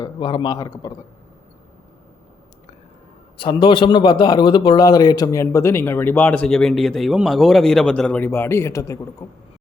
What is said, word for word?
வாரமாக இருக்கப்படுது. சந்தோஷம்னு பார்த்தா அறுபது, பொருளாதார ஏற்றம் எண்பது. நீங்கள் வழிபாடு செய்ய வேண்டிய தெய்வம் அகோர வீரபத்ரர் வழிபாடு ஏற்றத்தை கொடுக்கும்.